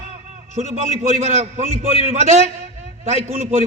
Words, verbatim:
শুধু পঙ্গি পরিবার পঙ্গি পরিবার বাদে তাই কোনো